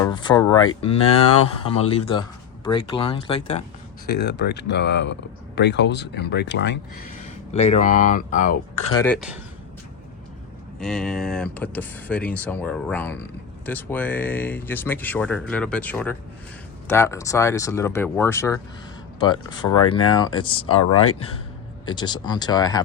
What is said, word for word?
For right now, I'm gonna leave the brake lines like that. See the brake, the brake hose and brake line. Later on, I'll cut it and put the fitting somewhere around this way. Just make it shorter, a little bit shorter. That side is a little bit worse, but for right now, it's all right. It just until I have